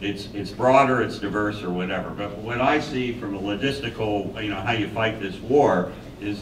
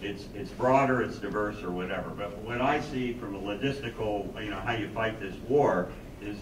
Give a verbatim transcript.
it's it's broader, it's diverse, or whatever. But what I see from a logistical, you know, how you fight this war,